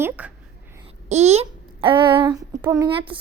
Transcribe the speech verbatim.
і е, поміняти